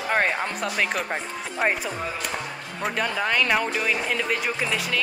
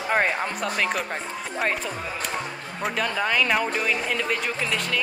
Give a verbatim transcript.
Alright, I'm gonna stop saying code practice. Alright, so we're done dying. Now we're doing individual conditioning.